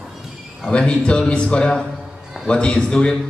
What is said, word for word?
And when he told Miss Skoda what he is doing,